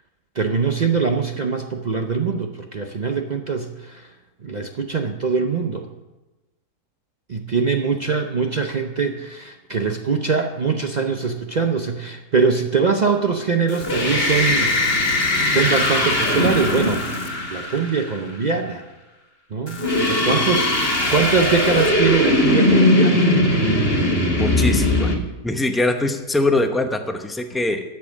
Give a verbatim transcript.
terminó siendo la música más popular del mundo, porque a final de cuentas la escuchan en todo el mundo y tiene mucha, mucha gente que la escucha muchos años escuchándose. Pero si te vas a otros géneros, también son, son bastante populares. Bueno, la cumbia colombiana, ¿no? ¿Cuántos, ¿Cuántas décadas tiene la cumbia colombiana? Muchísimo. Ni siquiera estoy seguro de cuántas, pero sí sé que